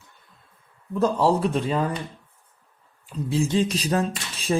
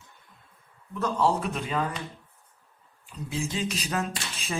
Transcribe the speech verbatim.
Bu da algıdır. Yani bilgi kişiden kişiye